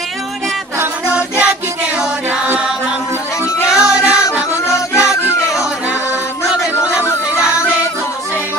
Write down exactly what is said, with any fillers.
Vámonos de aquí que hora, vámonos de aquí que hora, vámonos de aquí que hora. No te podemos